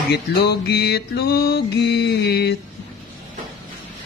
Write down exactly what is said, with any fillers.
Lugit, lugit, lugit.